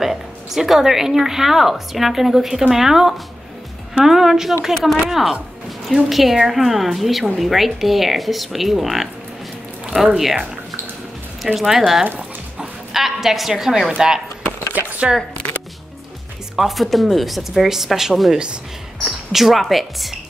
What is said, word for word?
But Zuko, they're in your house. You're not gonna go kick them out? Huh? Why don't you go kick them out? You don't care, huh? You just wanna be right there. This is what you want. Oh yeah. There's Lila. Ah, Dexter, come here with that. Dexter. He's off with the moose. That's a very special moose. Drop it.